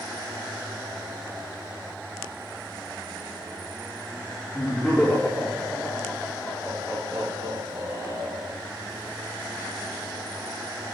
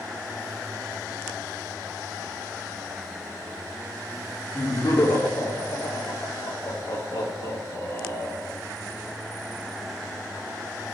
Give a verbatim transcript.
(no speech)